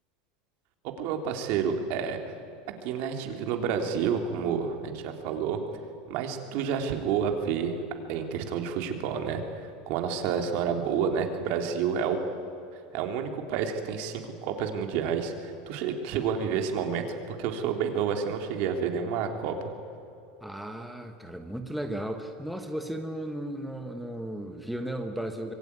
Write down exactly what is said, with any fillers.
Opa, meu parceiro, é, aqui né, a gente vive no Brasil, como a gente já falou, mas tu já chegou a ver em questão de futebol, né? Como a nossa seleção era boa, né? Que o Brasil é o, é o único país que tem cinco Copas Mundiais. Tu che- chegou a viver esse momento? Porque eu sou bem novo assim, não cheguei a ver nenhuma Copa. Ah, cara, muito legal. Nossa, você não, não, não, não viu, né, o Brasil